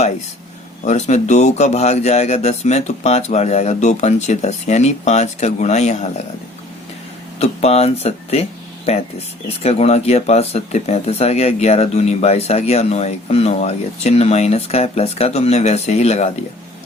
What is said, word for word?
बाईस, और इसमें दो का भाग जाएगा दस में तो पांच बार जाएगा, दो पंचे दस, यानी पांच का गुणा यहाँ लगा दे तो पांच सत्ते पैंतीस, इसका गुणा किया पांच सत्ते पैंतीस आ गया, ग्यारह दूनी बाईस आ गया, नौ एकम नौ आ गया। चिन्ह माइनस का है, प्लस का तो हमने वैसे ही लगा दिया।